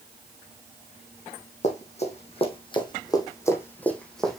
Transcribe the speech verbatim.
(no speech)